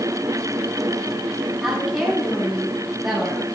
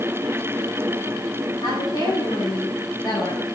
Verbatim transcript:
How dare you, Bella?